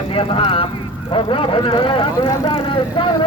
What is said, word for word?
เสียภาพของเราผมเลยเตือนได้เลย